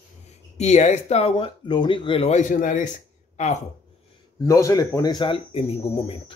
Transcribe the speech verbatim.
Y a esta agua lo único que lo va a adicionar es ajo. No se le pone sal en ningún momento.